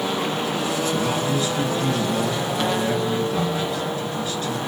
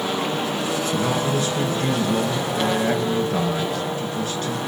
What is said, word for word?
So that was fifteen volt, and that.